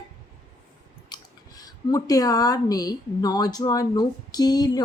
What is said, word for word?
ਮੁਟਿਆਰ ਨੇ ਨੌਜਵਾਨ ਨੂੰ ਕੀ